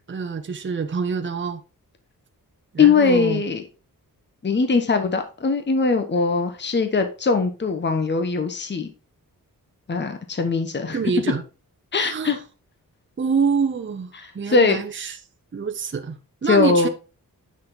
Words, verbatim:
呃，就是朋友的哦。然因后为你一定猜不到，嗯，因为我是一个重度网游游戏呃沉迷者，痴迷者。哦，原来所以是如此。那你全就